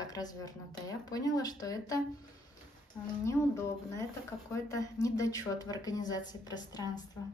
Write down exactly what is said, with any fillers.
так развернуто. Я поняла, что это неудобно, это какой-то недочет в организации пространства.